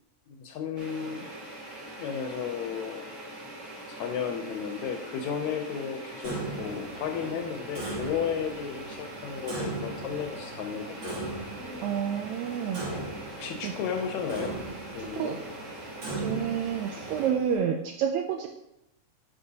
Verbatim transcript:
삼 년에서 사 년 됐는데 그 전에도 계속 뭐 하긴 했는데 동호회를 시작한 거는 삼 년에서 사 년 됐어요. 어, 혹시 축구 해보셨나요? 축구? 저는 축구를 직접 해보지